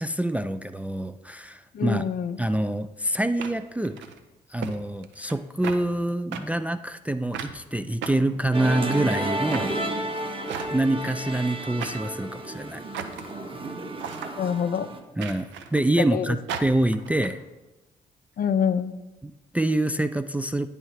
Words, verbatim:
するだろうけど、うまあ、あん。の、最悪、あの、食がなくても生きていけるかなぐらいの何かしらに投資はするかもしれない。なるほど。うん。で、家も買っ確かに。ておいて、うんうん。っていう生活をする